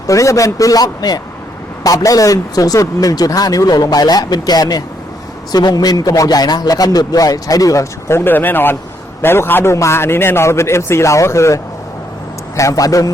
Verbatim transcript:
ตัวนี้จะเป็นปิ้นล็อกเนี่ยปรับได้เลยสูงสุด หนึ่งจุดห้า นิ้วโหลดลงไปและเป็นแกนเนี่ยสิบหกมิลกระบอกใหญ่นะแล้วก็หนึบด้วยใช้ดีกว่าโค้งเดิมแน่นอนและลูกค้าดูมาอันนี้แน่นอนเป็น เอฟ ซี เราก็คือแถมฝาดุม